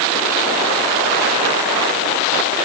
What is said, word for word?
(no speech)